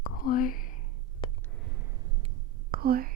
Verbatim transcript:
Quart, quart,